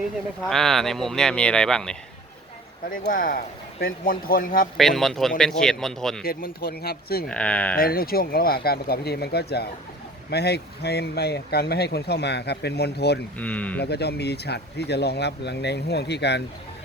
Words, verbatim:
นี่ใช่ไหมครับอ่าในมุมเนี่ยมีอะไรบ้างเนี่ยเขาเรียกว่าเป็นมณฑลครับเป็นมณฑลเป็นเขตมณฑลเขตมณฑลครับซึ่งในช่วงระหว่างการประกอบพิธีมันก็จะไม่ให้ให้ไม่การไม่ให้คนเข้ามาครับเป็นมณฑลแล้วก็จะมีฉัตรที่จะรองรับหลังในห่วงที่การ